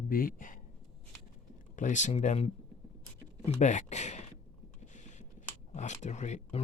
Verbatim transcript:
be placing them back after re